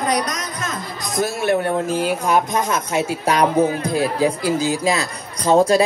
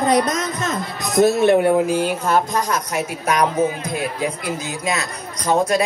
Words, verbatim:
อะไรบ้างค่ะซึ่งเร็วๆวันนี้ครับถ้าหากใครติดตามวงเพจ Yes Indeed เนี่ยเขาจะ